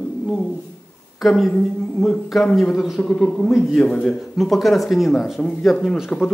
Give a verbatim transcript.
Ну, камни, мы, камни, вот эту штукатурку мы делали, но покраска не наша. Я бы немножко подумал.